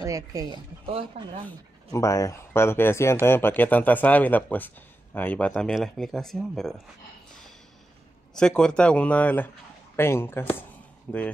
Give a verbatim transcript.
de aquella. Todo es tan grande. Vaya, para los que decían también, ¿para qué tanta sábila? Pues ahí va también la explicación, ¿verdad? Se corta una de las pencas de